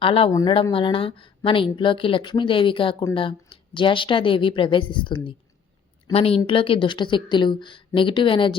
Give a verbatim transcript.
అలా ఉండడం వలన మన ఇంట్లోకి లక్ష్మీదేవి కాకుండా జ్యేష్ఠాదేవి ప్రవేశిస్తుంది. మన ఇంట్లోకి దుష్టశక్తులు, నెగిటివ్ ఎనర్జీ